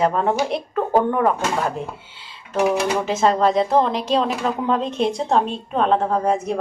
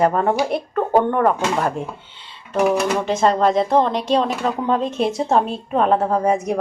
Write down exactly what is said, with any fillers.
বানাবো একটু অন্য রকমভাবে। তো নোটে শাক ভাজা তো অনেকে অনেক রকমভাবেই খেয়েছো, তো আমি একটু আলাদাভাবে আজকে